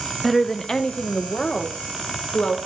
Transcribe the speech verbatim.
better than anything in the world. Well,